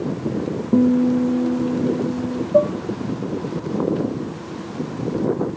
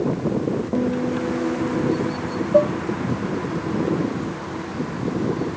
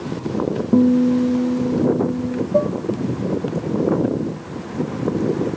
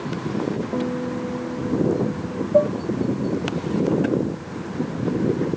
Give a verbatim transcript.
(no speech)